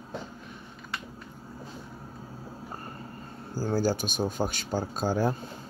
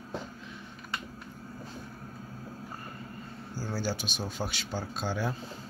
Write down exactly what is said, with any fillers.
Imediat o să o fac și parcarea.